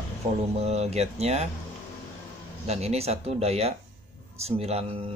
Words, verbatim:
volume gate-nya, dan ini satu daya sembilan